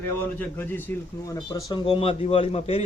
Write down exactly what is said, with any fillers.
રહેવાનું છે ગજી સિલ્ક નું અને પ્રસંગોમાં દિવાળીમાં પહેરી